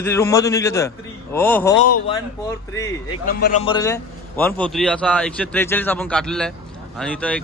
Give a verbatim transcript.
room मधून निघले तर हो हो वन फोर थ्री एक नंबर नंबर आहे वन फोर थ्री असा एकशे त्रेचाळीस आपण काढलेला आहे आणि इथं एक